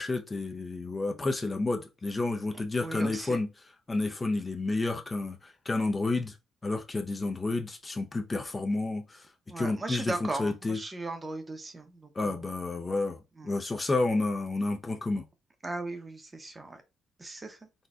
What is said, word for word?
Achètes et ouais, après c'est la mode. Les gens, ils vont te dire Oui, qu'un aussi. iPhone un iPhone, il est meilleur qu'un qu'un Android, alors qu'il y a des Android qui sont plus performants et qui Ouais, ont moi je plus suis de d'accord, hein. Moi je fonctionnalités. suis Android aussi, hein, donc Ah heu, bah, voilà. mmh. Bah, sur ça, on a on a un point commun. Ah oui, oui, c'est sûr, ouais.